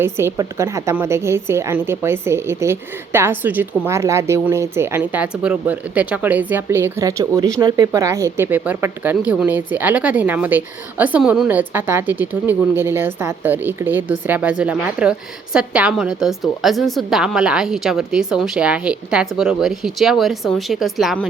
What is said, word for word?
पैसे पटकन हातामध्ये घ्यायचे आणि ते पैसे इथे त्या सुजित कुमारला देऊन यायचे आणि त्याचबरोबर त्याच्याकडे जे आपले घराचे ओरिजिनल पेपर आहेत ते पेपर पटकन घेऊन यायचे. आलं का ध्यानामध्ये? असं म्हणूनच आता ते तिथून निघून गेलेले असतात. तर इकडे दुसऱ्या बाजूला मात्र सत्या म्हणत असतो, अजून सुद्धा मला हिच्यावरती संशय आहे. त्याचबरोबर हिच्यावर संशय कसला